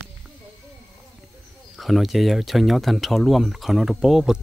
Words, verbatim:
เขาโนจะเยอะเชิงย้อทันชอร่วมเขาโนตัวโป๊